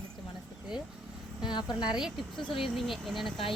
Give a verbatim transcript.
இருந்துச்சு மனசுக்கு. அப்புறம் நிறைய டிப்ஸு சொல்லியிருந்தீங்க என்னென்ன காய்